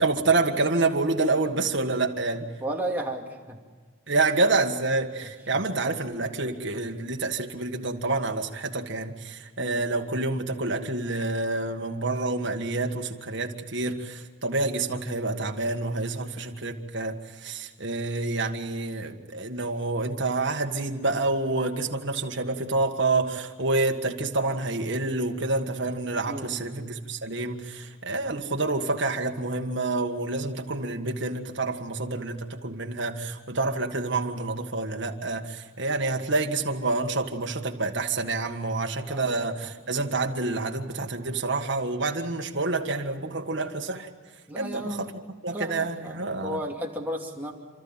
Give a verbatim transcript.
انت مقتنع بالكلام اللي انا بقوله ده الاول بس ولا لا يعني؟ ولا اي حاجه. يا جدع ازاي؟ يا عم انت عارف ان الاكل ك- ليه تأثير كبير جدا طبعا على صحتك يعني. آه لو كل يوم بتاكل اكل آه من بره ومقليات وسكريات كتير، طبيعي جسمك هيبقى تعبان وهيظهر في شكلك آه آه، يعني انه انت هتزيد بقى وجسمك نفسه مش هيبقى فيه طاقة، والتركيز طبعا هيقل وكده. انت فاهم ان العقل امم. السليم في الجسم السليم. آه الخضار والفاكهة حاجات مهمة، ولازم تاكل من البيت لان انت تعرف المصادر اللي انت بتاكل منها، وتعرف الاكل ده معمول بنظافه ولا لا. يعني هتلاقي جسمك بقى انشط وبشرتك بقت احسن يا عم، وعشان كده ايوه. لازم تعدل العادات بتاعتك دي بصراحه. وبعدين مش بقول لك يعني من بكره كل اكل صحي، لا ابدا يا بخطوه خطوه كده يعني. فاهمك فاهمك، هو آه. الحته بس إن